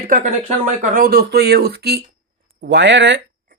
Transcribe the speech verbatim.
का कनेक्शन मैं कर रहा हूँ दोस्तों, ये उसकी वायर है